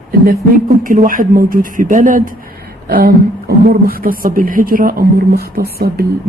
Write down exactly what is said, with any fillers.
الاثنينكم كل واحد موجود في بلد، أمور مختصة بالهجرة، أمور مختصة